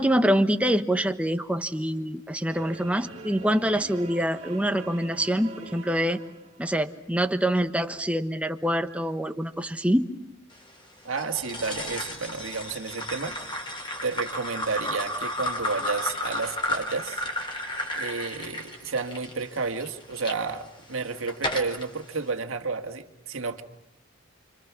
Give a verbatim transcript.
última preguntita y después ya te dejo, así, así no te molesto más. En cuanto a la seguridad, ¿alguna recomendación, por ejemplo, de, no sé, no te tomes el taxi en el aeropuerto o alguna cosa así? Ah, sí, dale, eso, bueno, digamos en ese tema, te recomendaría que cuando vayas a las playas eh, sean muy precavidos, o sea, me refiero a precavidos no porque los vayan a robar así, sino